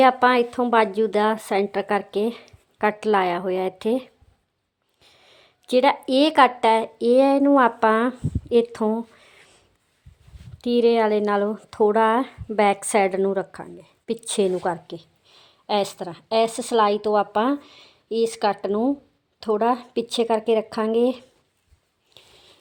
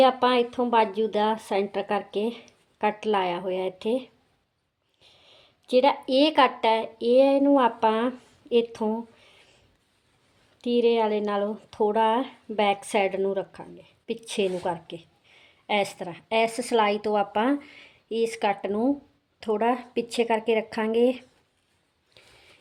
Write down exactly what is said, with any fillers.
ਆਪਾਂ ਇੱਥੋਂ ਬਾਜੂ ਦਾ ਸੈਂਟਰ ਕਰਕੇ ਕੱਟ ਲਾਇਆ ਹੋਇਆ ਇੱਥੇ। ਜਿਹੜਾ ਇਹ ਕੱਟ ਹੈ ਇਹ ਇਹਨੂੰ ਆਪਾਂ ਇੱਥੋਂ ਤੀਰੇ ਵਾਲੇ ਨਾਲੋਂ ਥੋੜ੍ਹਾ ਬੈਕ ਸਾਈਡ ਨੂੰ ਰੱਖਾਂਗੇ, ਪਿੱਛੇ ਨੂੰ ਕਰਕੇ ਇਸ ਤਰ੍ਹਾਂ। ਇਸ ਸਿਲਾਈ ਤੋਂ ਆਪਾਂ ਇਸ ਕੱਟ ਨੂੰ ਥੋੜ੍ਹਾ ਪਿੱਛੇ ਕਰਕੇ ਰੱਖਾਂਗੇ।